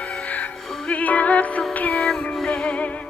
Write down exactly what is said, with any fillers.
우리 약속했는데